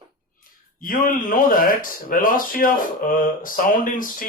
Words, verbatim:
You will know that velocity of uh, sound in steel